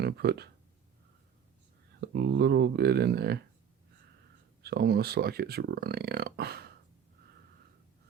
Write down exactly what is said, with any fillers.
I'm going to put a little bit in there. It's almost like it's running out.